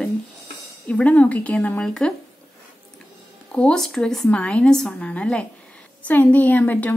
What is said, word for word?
ഇവിടെ നോക്കിക്കേ നമ്മൾക്ക് cos to X minus one ആണ് അല്ലേ. സോ എന്ത് ചെയ്യാൻ പറ്റും?